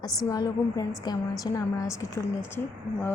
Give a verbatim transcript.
আসসালামু আলাইকুম ফ্রেন্ডস, কেমন আছেন? আমরা আজকে চলে যাচ্ছি